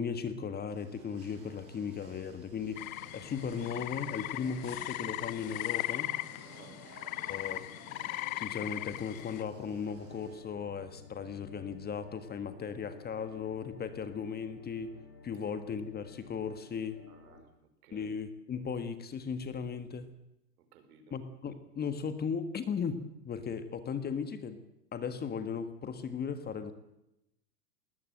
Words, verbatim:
Economia circolare e tecnologie per la chimica verde, quindi è super nuovo, è il primo corso che lo fanno in Europa. Eh, sinceramente è come quando aprono un nuovo corso, è stra disorganizzato, fai materie a caso, ripeti argomenti più volte in diversi corsi, quindi un po' X sinceramente. Ho capito. Ma no- non so tu, perché ho tanti amici che adesso vogliono proseguire a fare